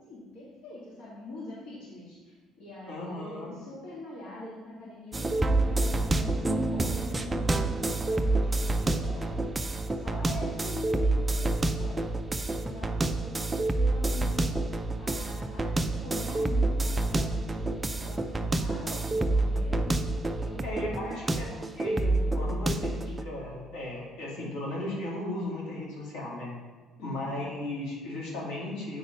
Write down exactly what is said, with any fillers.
Sim, perfeito, sabe, musa fitness. E aí, Aham. super malhada, indo pra academia todo dia, fazendo um eh, fora os exercícios físicos, eu acho que eu tô começando a a explorar muito mais o abdominal, a abdômen, É, eu e acho que é porque ambas extra, é, é assim, pelo menos eu não uso muita rede social, né? Uhum. Mas justamente